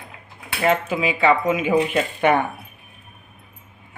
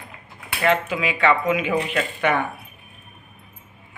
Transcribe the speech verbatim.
यात तुम्ही कापून घेऊ शकता.